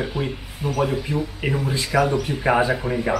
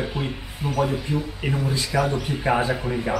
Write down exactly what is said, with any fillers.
per cui non voglio più e non riscaldo più casa con il gas.